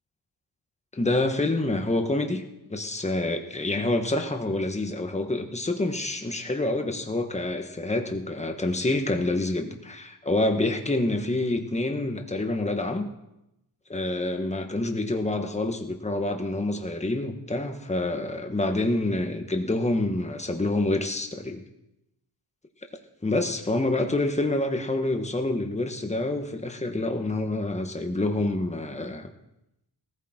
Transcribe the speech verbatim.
ده فيلم هو كوميدي بس آه، يعني هو بصراحة هو لذيذ أوي. هو قصته مش مش حلوة أوي، بس هو كإفيهات وكتمثيل كان لذيذ جدا. هو بيحكي إن في اتنين تقريبا ولاد عم، آه، ما كانوش بيطيقوا بعض خالص وبيكرهوا بعض من هم صغيرين وبتاع. فبعدين جدهم ساب لهم ورث تقريبا. بس فهم بقى طول الفيلم بقى بيحاولوا يوصلوا للورث ده، وفي الآخر لقوا إن هو سايب لهم